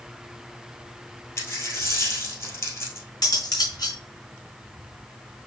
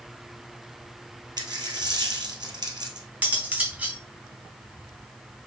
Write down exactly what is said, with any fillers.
(no speech)